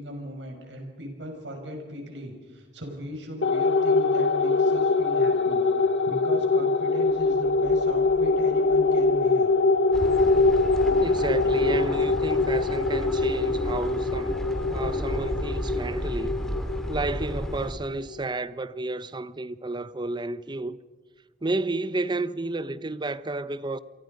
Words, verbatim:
a moment and people forget quickly. So we should wear things that makes us feel happy because confidence is the best outfit anyone can wear. Exactly. And do you think fashion can change how some uh, someone feels mentally? Like if a person is sad but wears something colorful and cute, maybe they can feel a little better because